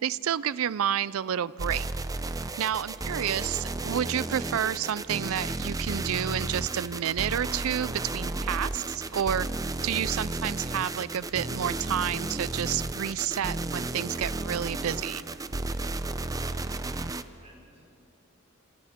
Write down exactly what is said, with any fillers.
they still give your mind a little break. Now, I'm curious, would you prefer something that you can do in just a minute or two between tasks? Or do you sometimes have like a bit more time to just reset when things get really busy?